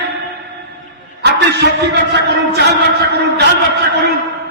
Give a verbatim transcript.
আপনি সবজি ব্যবসা করুন, চাল ব্যবসা করুন, ডাল ব্যবসা করুন,